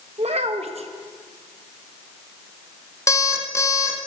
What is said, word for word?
Mouse.